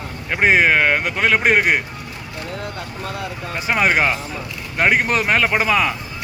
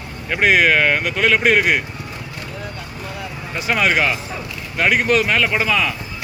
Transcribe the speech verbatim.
எப்படி இந்த தொழில் எப்படி இருக்கு? கஷ்டமாக இருக்கா? இந்த அடிக்கும்போது மேலே படுமா?